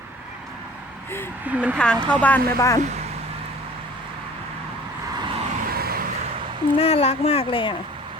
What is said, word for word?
มันทางเข้าบ้านแม่บ้านน่ารักมากเลยอ่ะ